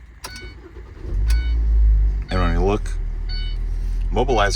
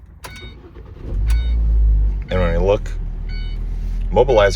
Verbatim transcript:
And when I look, Mobilize